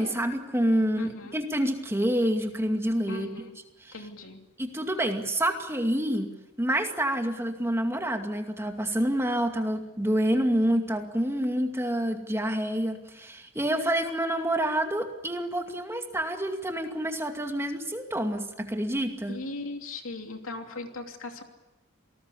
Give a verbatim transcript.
sabe? Com Uhum. questão de queijo, creme de Uhum. leite. Entendi. E tudo bem. Só que aí, mais tarde, eu falei com meu namorado, né? Que eu tava passando mal, tava doendo muito, tava com muita diarreia. E aí eu falei com meu namorado e um pouquinho mais tarde ele também começou a ter os mesmos sintomas, acredita? Ixi, então foi intoxicação